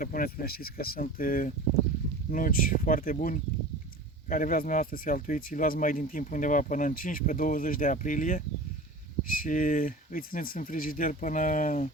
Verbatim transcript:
Japoneți, ne știți că sunt nuci foarte buni, care vreați dumneavoastră să altuiți, luați mai din timp undeva până în cincisprezece douăzeci de aprilie și îi țineți în frigider până